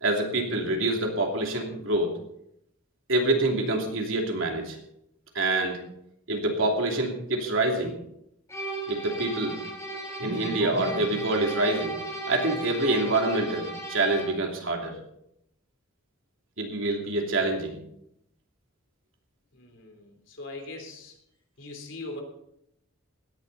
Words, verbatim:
As the people reduce the population growth, everything becomes easier to manage. And if the population keeps rising, if the people in India or every world is rising, I think every environmental challenge becomes harder. It will be a challenging. Hmm. So I guess you see over